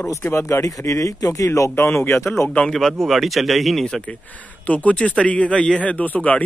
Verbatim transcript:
और उसके बाद गाड़ी खरीदी क्योंकि लॉकडाउन हो गया था। लॉकडाउन के बाद वो गाड़ी चल ही नहीं सके। तो कुछ इस तरीके का ये है दोस्तों गाड़ी।